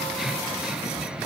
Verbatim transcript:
(no speech)